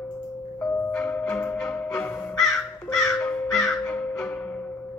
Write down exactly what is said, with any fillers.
(no speech)